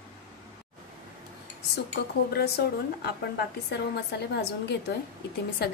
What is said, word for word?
सुक्क खोबरं सोडून आपण बाकी सर्व मसाले भाजून घेतोय। इथे मी सगळे